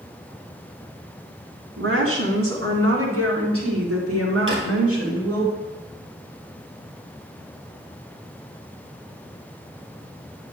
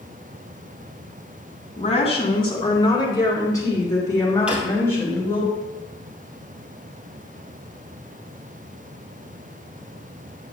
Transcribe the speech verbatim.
Rations are not a guarantee that the amount mentioned will